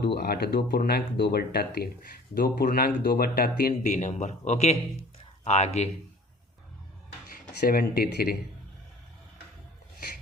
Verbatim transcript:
दो आठ, दो पूर्णांक दो बट्टा तीन, दो पूर्णांक दो बट्टा तीन डी नंबर। ओके, आगे सेवेंटी थ्री